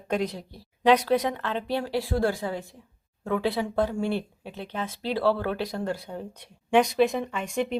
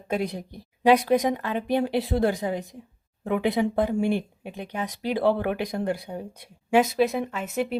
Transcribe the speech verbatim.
કરી શકીએ. Next question, RPM એ શું દર્શાવે છે? રોટેશન પર મિનિટ, એટલે કે આ સ્પીડ ઓફ રોટેશન દર્શાવે છે. Next question, ICP